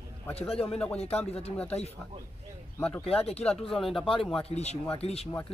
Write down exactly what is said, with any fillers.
Wachezaji wameenda kwenye kambi za timu ya taifa. Matokeo yake kila tuzo wanaenda pale mwakilishi, mwakilishi, mwakilishi.